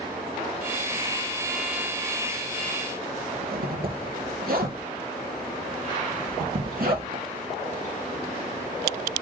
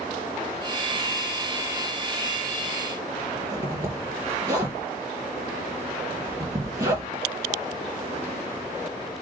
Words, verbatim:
(no speech)